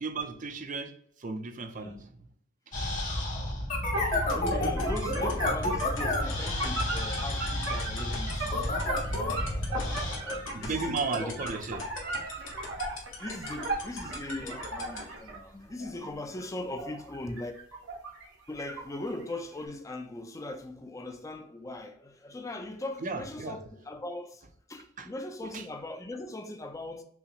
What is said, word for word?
gave back to three children from different fathers. Uh, most most nowadays, yes, we tend to uh, have two child arrangements. Uh, Baby mama, as you call yourself. this is a this is a um, this is a conversation of its own. Like but like we're going to touch all these angles so that we could understand why. So now you talk you Yeah, mentioned yeah. something about you mentioned something about you mentioned something about